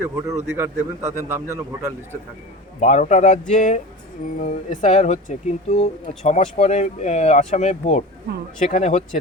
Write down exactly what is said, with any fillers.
ভোটের অধিকার দেবেন, তাদের নাম যেন ভোটার লিস্টে থাকে। বারোটা রাজ্যে এসআইআর হচ্ছে, কিন্তু ছ মাস পরে আসামে ভোট সেখানে হচ্ছে